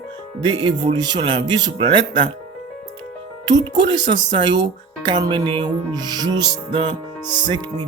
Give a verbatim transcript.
de évolution la vie sur planète là, toute connaissance ça yo ka mené ou juste dans cinq